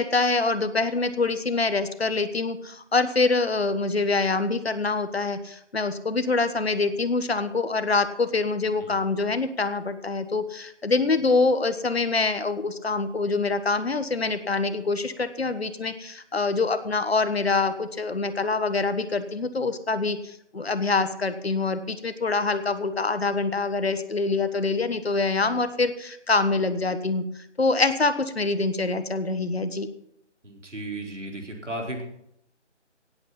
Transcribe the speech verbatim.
रहता है और दोपहर में थोड़ी-सी मैं रेस्ट कर लेती हूँ और फिर अ, मुझे व्यायाम भी करना होता है। मैं उसको भी थोड़ा समय देती हूँ शाम को और रात को फिर मुझे वो काम जो है निपटाना पड़ता है। तो दिन में दो अ, समय मैं अ, उस काम को जो मेरा काम है उसे मैं निपटाने की कोशिश करती हूँ और बीच में अ, जो अपना और मेरा कुछ मैं कला वगैरह भी करती हूँ तो उसका भी अभ्यास करती हूँ और बीच में थोड़ा हल्का-फुल्का आधा घंटा अगर रेस्ट ले लिया तो ले लिया, नहीं तो व्यायाम और फिर काम में लग जाती हूँ। तो ऐसा कुछ मेरी दिनचर्या चल रही है। जी। जी, जी। देखिए काफ़ी